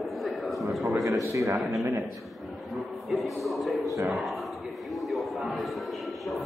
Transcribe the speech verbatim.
So we're probably going to see that in a minute. So.